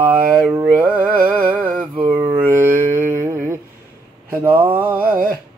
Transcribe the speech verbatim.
my reverie, and I